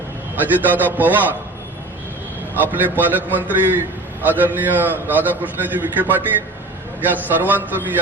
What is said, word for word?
अजितदादा पवार, आपले पालकमंत्री आदरणीय राधाकृष्णजी विखे पाटील, या सर्वांचं मी